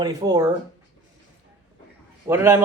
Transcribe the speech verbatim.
twenty-four. What did I